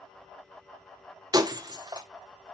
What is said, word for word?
(no speech)